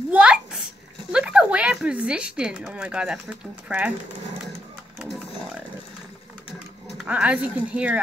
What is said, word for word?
What? Look at the way I positioned. Oh my god, that freaking crack. Oh my god. As you can hear,